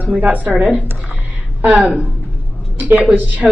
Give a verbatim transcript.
When we got started, um, it was chosen